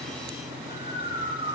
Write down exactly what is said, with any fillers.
(no speech)